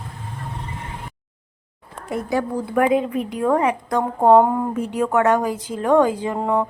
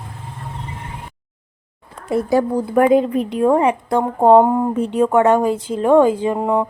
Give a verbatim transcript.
এইটা বুধবারের ভিডিও, একদম কম ভিডিও করা হয়েছিল, ওই জন্য